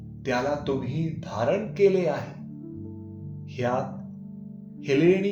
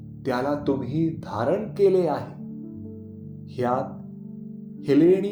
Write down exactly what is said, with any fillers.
त्याला तुम्ही धारण केले आहे. ह्यात हेलेनी